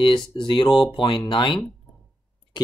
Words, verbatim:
is zero point nine